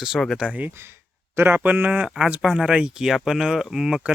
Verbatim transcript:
स्वागत आहे. तर आपण आज पाहणार आहे की आपण मका